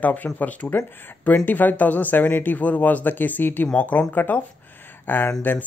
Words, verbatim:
option for student. twenty-five thousand seven hundred eighty-four was the K C E T mock round cutoff, and then